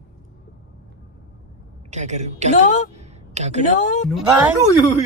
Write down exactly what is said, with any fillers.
क्या कर क्या नो नो वन